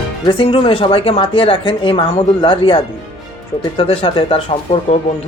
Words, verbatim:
Dressing রুমে সবাইকে মাতিয়ে রাখেন এই মাহমুদুল্লাহ রিয়াদি। সতীর্থদের সাথে তার সম্পর্ক বন্ধু